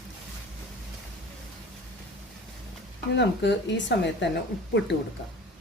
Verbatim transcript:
ഇനി നമുക്ക് ഈ സമയത്ത് തന്നെ ഉപ്പിട്ട് കൊടുക്കാം.